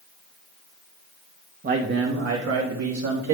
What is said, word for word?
Like them, I tried to be some kid.